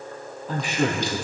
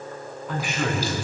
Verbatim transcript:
I'm sure he's a